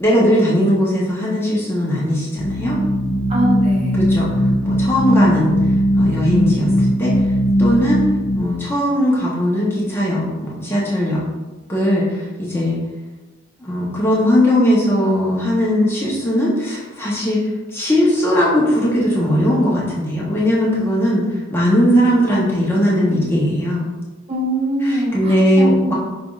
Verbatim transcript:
내가 늘 다니는 곳에서 하는 실수는 아니시잖아요. 아, 네. 그렇죠. 뭐 처음 가는 어, 여행지였을 때 또는 뭐 처음 가보는 기차역, 뭐 지하철역을 이제 어, 그런 환경에서 하는 실수는 사실 실수라고 부르기도 좀 어려운 것 같은데요. 왜냐면 그거는 많은 사람들한테 일어나는 일이에요. 음. 근데 막